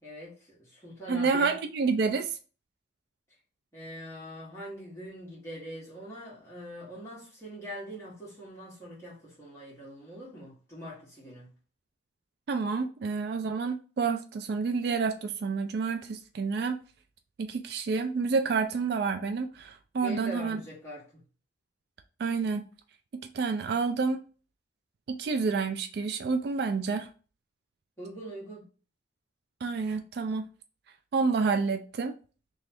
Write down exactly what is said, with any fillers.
Evet, Ne Sultanahmet. hangi gün gideriz? Ee, Hangi gün gideriz? Ona e, ondan sonra senin geldiğin hafta sonundan sonraki hafta sonuna ayıralım, olur mu? Cumartesi günü. Tamam. Ee, o zaman bu hafta sonu değil diğer hafta sonu cumartesi günü iki kişi. Müze kartım da var benim. Benim Oradan de var hemen müze kartım. aynen iki tane aldım. iki yüz liraymış giriş. Uygun bence. Uygun uygun. Aynen tamam. Onu da hallettim.